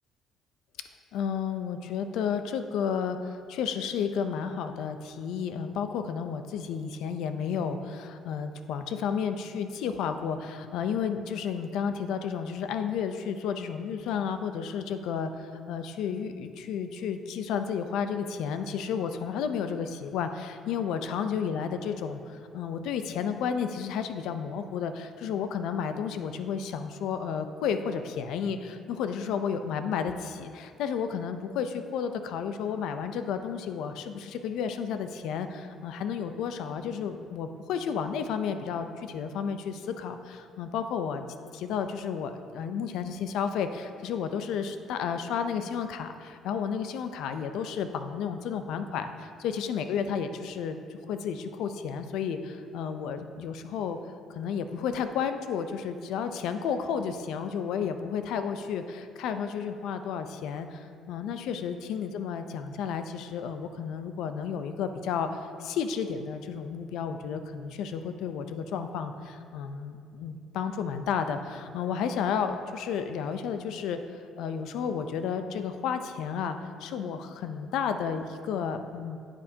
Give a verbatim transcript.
嗯，我觉得这个确实是一个蛮好的提议，呃，包括可能我自己以前也没有，呃，往这方面去计划过。呃，因为就是你刚刚提到这种就是按月去做这种预算啊，或者是这个，呃，去预去去计算自己花这个钱，其实我从来都没有这个习惯。因为我长久以来的这种，嗯，我对于钱的观念其实还是比较模糊的，就是我可能买东西我就会想说，呃，贵或者便宜，又或者是说我有买不买得起。但是我可能不会去过多地考虑说我买完这个东西，我是不是这个月剩下的钱，呃，还能有多少啊，就是我不会去往那方面比较具体的方面去思考。嗯，包括我提提到就是我，呃，目前这些消费，其实我都是大呃，刷那个信用卡，然后我那个信用卡也都是绑那种自动还款，所以其实每个月它也就是会自己去扣钱。所以，呃，我有时候可能也不会太关注，就是只要钱够扣就行，就我也不会太过去看说究竟花了多少钱。嗯，那确实听你这么讲下来，其实，呃，我可能如果能有一个比较细致点的这种目标，我觉得可能确实会对我这个状况，嗯嗯，帮助蛮大的。嗯，我还想要就是聊一下的就是，呃，有时候我觉得这个花钱啊，是我很大的一个，嗯